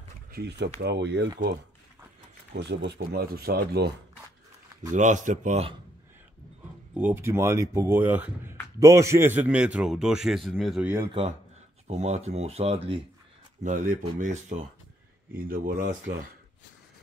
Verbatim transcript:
čisto pravo jelko, ko se bo spomladi usadlo, zraste pa v optimalnih pogojah do šestdeset metrov, do šestdeset metrov jelka spomladi bomo usadli na lepo mesto in da bo rasla